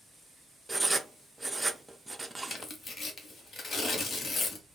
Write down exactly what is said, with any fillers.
(no speech)